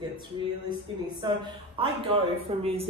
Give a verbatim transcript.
gets really skinny. So I go from using